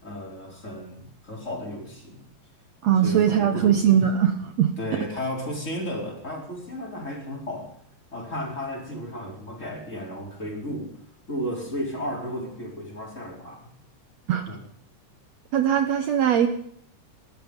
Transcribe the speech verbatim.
呃很很好的游戏，啊，所以他要所以说出新的了。对，他要出新的了，他要出新的那还挺好啊，看他在技术上有什么改变，然后可以入入了 Switch 二之后就可以回去玩塞尔达。嗯，他他他现在